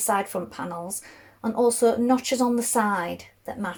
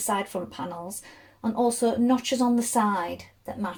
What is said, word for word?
side front panels, and also notches on the side that match